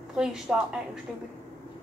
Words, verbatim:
Please stop acting stupid.